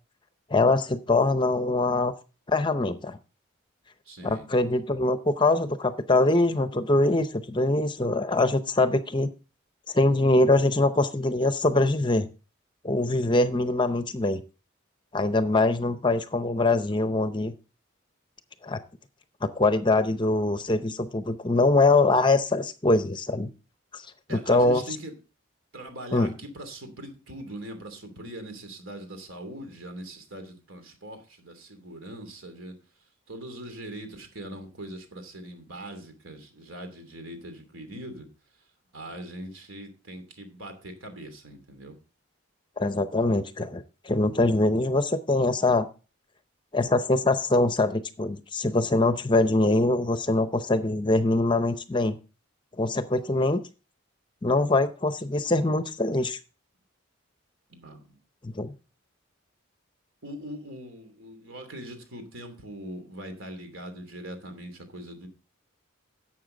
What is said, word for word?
ela se torna uma ferramenta. Sim. Acredito no- por causa do capitalismo, tudo isso, tudo isso, a gente sabe que sem dinheiro a gente não conseguiria sobreviver ou viver minimamente bem. Ainda mais num país como o Brasil, onde a, a qualidade do serviço público não é lá essas coisas, sabe? É, a Então, gente tem que trabalhar hum, aqui para suprir tudo, né? Para suprir a necessidade da saúde, a necessidade do transporte, da segurança, de todos os direitos que eram coisas para serem básicas, já de direito adquirido, a gente tem que bater cabeça, entendeu? exatamente, cara. Porque muitas vezes você tem essa, essa sensação, sabe? Tipo, de que se você não tiver dinheiro, você não consegue viver minimamente bem. Consequentemente, não vai conseguir ser muito feliz. Ah. Então, O, o, o- eu acredito que o tempo vai estar ligado diretamente à coisa do